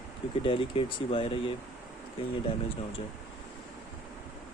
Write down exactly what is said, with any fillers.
क्योंकि डेलिकेट सी वायर है ये, कहीं ये डैमेज ना हो जाए।